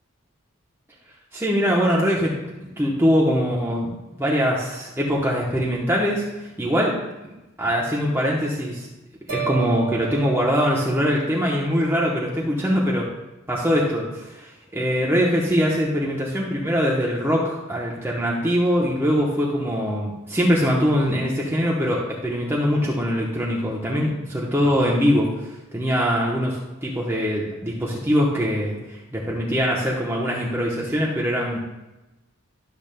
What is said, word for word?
Sí, mira, bueno, el reggae tu- tuvo como varias épocas experimentales. Igual, haciendo un paréntesis, es como que lo tengo guardado en el celular el tema y es muy raro que lo esté escuchando, pero pasó esto. Eh, Radiohead sí hace experimentación primero desde el rock alternativo y luego fue como. Siempre se mantuvo en, en ese género, pero experimentando mucho con el electrónico y también, sobre todo en vivo. Tenía algunos tipos de dispositivos que les permitían hacer como algunas improvisaciones, pero eran